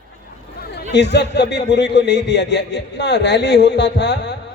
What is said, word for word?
इज्जत कभी बुरी को नहीं दिया गया। इतना रैली होता था